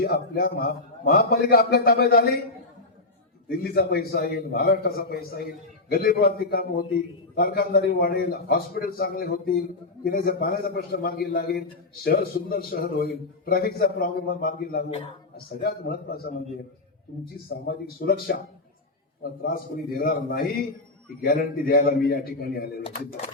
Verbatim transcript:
आपल्या महापालिका आपल्या ताब्यात आली, दिल्लीचा पैसा येईल, महाराष्ट्राचा पैसा येईल, गल्लीबोळातली कामं होतील, कारखानदारी वाढेल, हॉस्पिटल चांगले होतील, पिण्याच्या पाण्याचा प्रश्न मार्गी लागेल, शहर सुंदर शहर होईल, ट्रॅफिकचा प्रॉब्लेम मार्गी लागेल. सगळ्यात महत्वाचं म्हणजे तुमची सामाजिक सुरक्षा त्रास कोणी देणार नाही ही गॅरंटी द्यायला मी या ठिकाणी आलेलो.